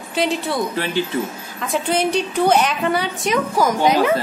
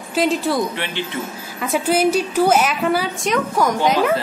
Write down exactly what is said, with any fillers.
Twenty two twenty two. আচ্ছা twenty two এক আনার চেয়েও কম, তাই না?